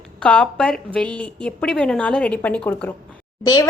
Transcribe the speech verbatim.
Copper, வெள்ளி எப்படி வேணும்னாலும் ரெடி பண்ணி கொடுக்குறோம். தேவ